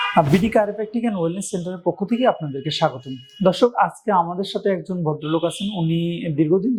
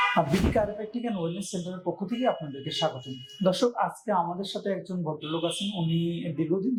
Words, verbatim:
BD chiropractic and wellness সেন্টারের পক্ষ থেকে আপনাদেরকে স্বাগত। দর্শক, আজকে আমাদের সাথে একজন ভদ্রলোক আছেন। উনি দীর্ঘদিন